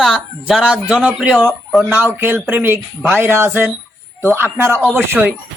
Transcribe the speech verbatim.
যারা জনপ্রিয় নাও খেল প্রেমিক ভাইরা আছেন, তো আপনারা অবশ্যই